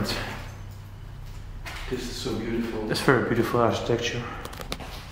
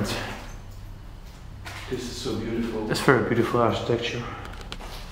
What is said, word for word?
This is so beautiful. It's very beautiful architecture.